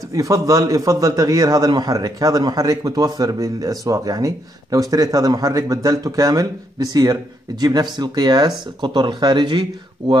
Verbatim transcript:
يفضل يفضل تغيير هذا المحرك. هذا المحرك متوفر بالأسواق، يعني لو اشتريت هذا المحرك بدلته كامل بصير تجيب نفس القياس القطر الخارجي و